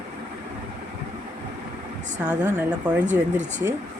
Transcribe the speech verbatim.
சாதம் நல்லா குழஞ்சி வெந்துருச்சு.